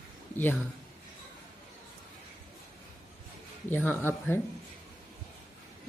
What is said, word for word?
यहाँ यहाँ अप है,